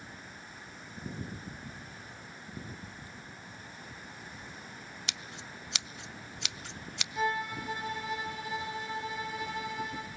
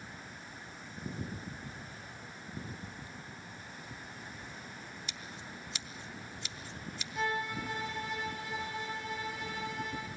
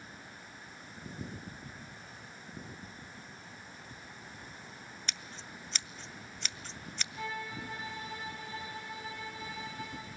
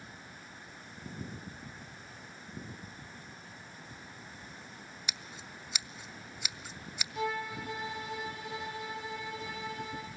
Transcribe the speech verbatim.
(no speech)